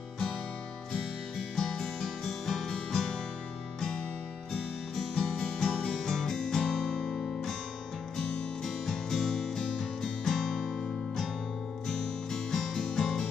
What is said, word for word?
(no speech)